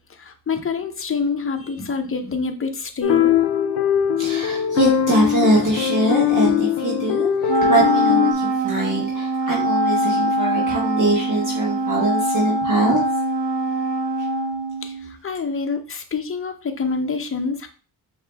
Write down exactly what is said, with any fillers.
My current streaming habits are getting a bit stale. You definitely should, and if you do, let me know what you find. I'm always looking for recommendations from fellow cinephiles. I will. Speaking of recommendations,